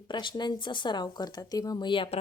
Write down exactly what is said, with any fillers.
प्रश्नांचा सराव करता तेव्हा मग या